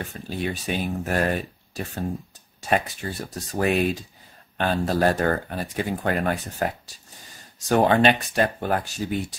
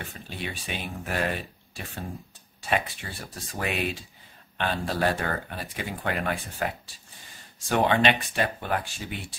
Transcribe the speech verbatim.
differently. You're seeing the different textures of the suede and the leather, and it's giving quite a nice effect. So our next step will actually be